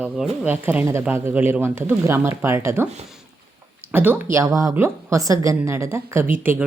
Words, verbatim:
ಭಾಗಗಳು ವ್ಯಾಕರಣದ ಭಾಗಗಳಿರುವಂಥದ್ದು grammar part ಅದು ಅದು ಯಾವಾಗಲೂ ಹೊಸಗನ್ನಡದ ಕವಿತೆಗಳು